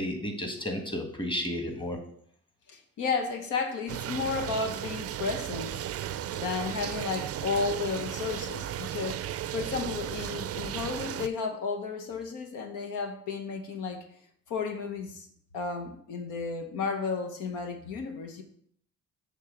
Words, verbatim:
they, they just tend to appreciate it more. Yes, exactly. It's more about being present than having like all the resources. Because, for example, in, in Hollywood, they have all the resources and they have been making like forty movies um, in the Marvel Cinematic Universe.